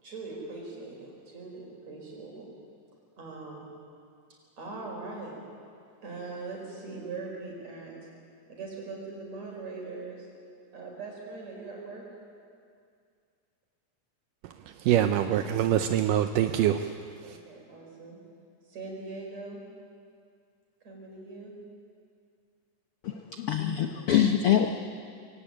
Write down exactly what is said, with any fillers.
Truly appreciate it. Truly appreciate it. Um, all right. Uh, let's see where we at. I guess we'll go through the moderators. Uh, best friend, are you at work? Yeah, I'm at work. I'm in listening mode. Thank you. Okay, awesome. San Diego, coming to you. Uh,